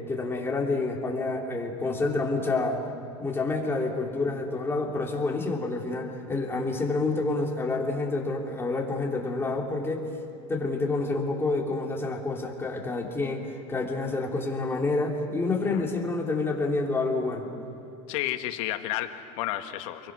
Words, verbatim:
que también es grande, y en España eh, concentra mucha, mucha mezcla de culturas de todos lados, pero eso es buenísimo porque al final el, a mí siempre me gusta conocer, hablar, de gente de todo, hablar con gente de todos lados porque te permite conocer un poco de cómo se hacen las cosas, cada, cada quien, cada quien hace las cosas de una manera y uno aprende, siempre uno termina aprendiendo algo bueno. Sí, sí, sí, al final, bueno, es eso,